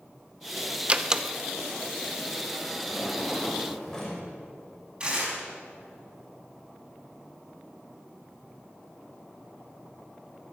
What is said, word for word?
(no speech)